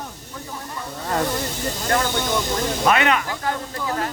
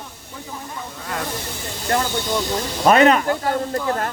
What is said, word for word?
होइन